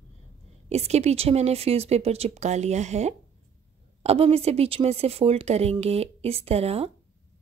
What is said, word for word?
इसके पीछे मैंने फ्यूज़ पेपर चिपका लिया है। अब हम इसे बीच में से फोल्ड करेंगे इस तरह